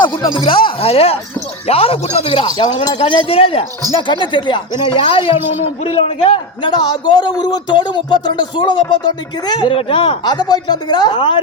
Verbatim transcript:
கூட்டு வந்துக்கிறா யார கூட்டு வந்துக்கிறா உனக்கு நான் கண்ணே தெரியாது என்ன கண்ணே தெரியலையா என்ன யார் ஒன்னும் புரியல உனக்கு என்னடா அகோர உருவத்தோடு முப்பத்தி ரெண்டு சூழகப்பத்தோடு நிக்குது அதை போயிட்டு வந்துக்கிறா